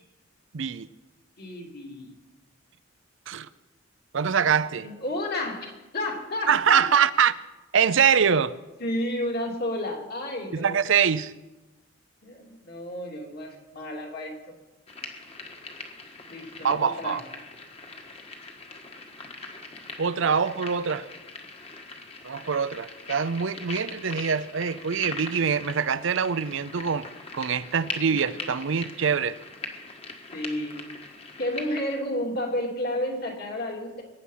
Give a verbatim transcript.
B. Easy. ¿Cuánto sacaste? Una. ¿En serio? Sí, una sola. Ay. Yo saqué seis. No, yo más mala para esto. Sí, otra. otra, vamos por otra. Vamos por otra. Están muy, muy entretenidas. Oye, oye Vicky, me, me sacaste del aburrimiento con, con estas trivias. Están muy chéveres. Sí. ¿Qué mujer con un papel clave en sacar a la luz